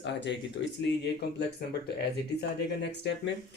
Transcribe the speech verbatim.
आ जाएगी, तो इसलिए ये कॉम्प्लेक्स नंबर तो एज इट इज़ आ जाएगा नेक्स्ट स्टेप में।